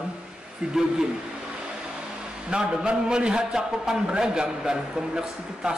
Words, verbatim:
video game. Nah, dengan melihat cakupan beragam dan kompleksitas